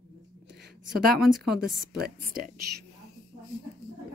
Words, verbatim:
So that one's called the split stitch.